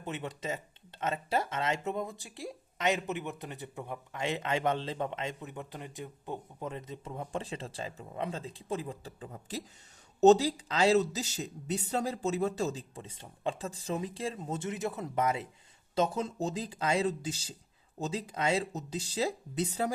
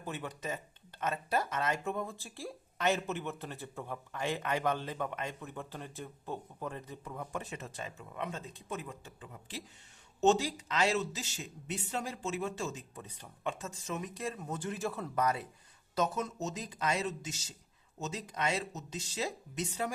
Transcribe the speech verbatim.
পরিবর্তে আরেকটা, আর আয় প্রভাব হচ্ছে কি আয়ের পরিবর্তনের যে প্রভাব, আয় আয় বাড়লে বা আয় পরিবর্তনের যে পরের যে প্রভাব পড়ে সেটা হচ্ছে আয় প্রভাব। আমরা দেখি পরিবর্তক প্রভাব কি। অধিক আয়ের উদ্দেশ্যে বিশ্রামের পরিবর্তে অধিক পরিশ্রম, অর্থাৎ শ্রমিকের মজুরি যখন বাড়ে তখন অধিক আয়ের উদ্দেশ্যে অধিক আয়ের উদ্দেশ্যে বিশ্রামের